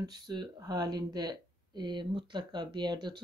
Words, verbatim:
görüntüsü halinde e, mutlaka bir yerde tut.